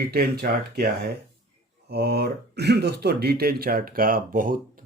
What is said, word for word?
D ten chart क्या है। और दोस्तों डी टेन चार्ट का बहुत